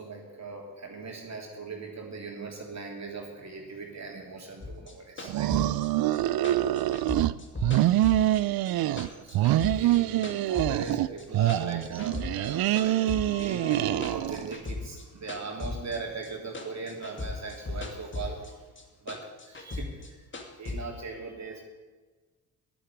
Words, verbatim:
Like uh, animation has truly become the universal language of creativity and emotion to nowadays. Kids, they are almost there like the Korean dramas and so on so called. But in our childhood days,